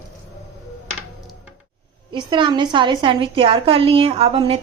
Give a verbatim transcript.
इस तरह हमने सारे सैंडविच तैयार कर लिए हैं। अब हमने